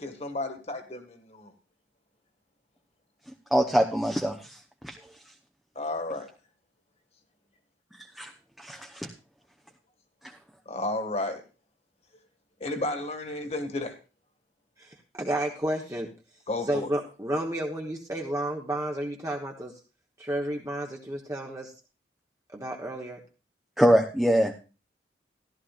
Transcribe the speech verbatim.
Can somebody type them in the room? I'll type them myself. All right. All right. Anybody learn anything today? I got a question. Go so, for it. Ro- Romeo, when you say long bonds, are you talking about those treasury bonds that you was telling us about earlier? Correct. Yeah.